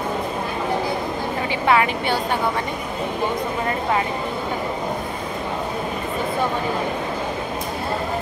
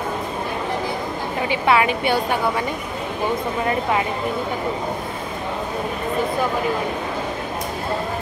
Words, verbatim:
पानी पिया सांग मैंने बहुत समय पानी पी शेष कर